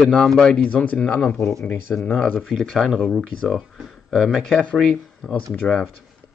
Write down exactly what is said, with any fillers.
Namen bei, die sonst in den anderen Produkten nicht sind, ne? Also viele kleinere Rookies auch. Äh, McCaffrey aus dem Draft.